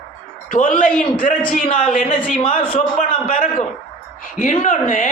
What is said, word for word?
தொல்லையின் திரட்சியினால் என்ன செய்யுமா? சொப்பனம் பிறக்கும். இன்னொன்று,